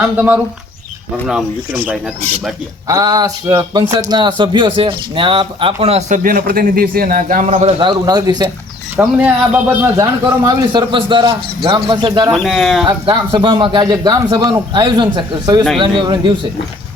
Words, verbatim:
નામ તમારું? મારું નામ વિક્રમભાઈ નાથજી બાટિયા. આ પંચાયતના સભ્યો છે ને આ પણ સભ્યનો પ્રતિનિધિ છે ને આ ગામના બધા જાગૃત નાગરિક છે. તમને આ બાબતમાં જાણ કરવામાં આવી સરપંચ દ્વારા, ગ્રામ પંચાયત દ્વારા આ ગામ સભામાં કે આજે ગામ સભાનું આયોજન છે છવ્વીસ જાન્યુઆરી દિવસે?